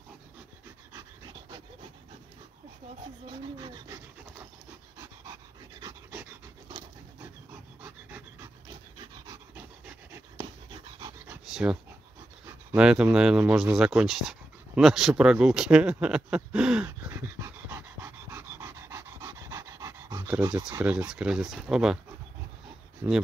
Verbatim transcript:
Просто заруливает. Все. На этом, наверное, можно закончить наши прогулки. Крадется, крадется, крадется. Оба. Не